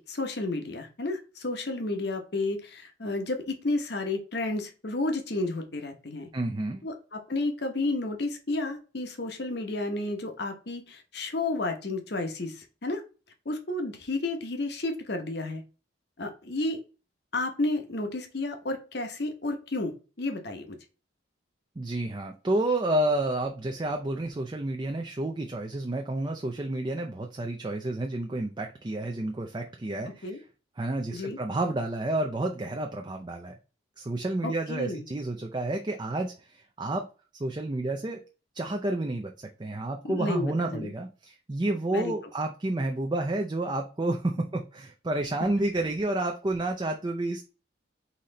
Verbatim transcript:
Social media, है ना? Social media पे अ, जब इतने सारे ट्रेंड्स रोज़ चेंज होते रहते हैं, हुँ, हुँ। तो आपने कभी नोटिस किया कि सोशल मीडिया ने जो आपकी शो वाचिंग चॉइसेस, है ना? उसको धीरे-धीरे शिफ्ट कर दिया है। अ, ये आपने नोटिस किया और कैसे और क्यों? ये बताइए मुझे। जी हाँ, तो अ, आप जैसे आप बोल रही हैं सोशल मीडिया ने शो की चॉइसेस, मैं कहूँगा सोशल मीडिया ने बहुत सारी चॉइसेस हैं जिनको इम्पैक्ट किया है, जिनको इफ़ेक्ट किया है, ओके, है ना? जिससे जी, प्रभाव डाला है और बहुत गहरा प्रभाव डाला है। सोशल मीडिया जो ओके, ऐसी चीज़ हो चुका है कि आज आप सोशल मीडिया से चाह कर भी नहीं बच सकते हैं, आपको वहाँ नहीं होना बता सकते। पड़ेगा। ये वेरी वो ट्रू। आपकी महबूबा है जो आपको परेशान भी करेगी और आपको ना चाहते हुए भी इस